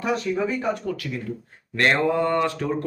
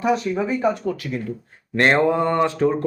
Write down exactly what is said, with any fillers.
সেইভাবেই কাজ করছে, কিন্তু নেওয়া স্টোর